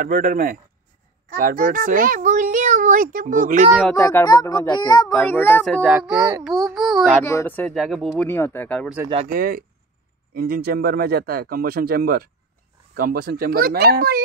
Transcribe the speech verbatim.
Carburettor में carburettor से बुगली नहीं होता है। कार्बोरेटर में जाके कार्बोरेटर से जाके कार्बोरेटर से जाके बूबू नहीं होता है। कार्बोरेटर से जाके इंजन चेम्बर में जाता है, कंबशन चेम्बर। कंबशन चेम्बर में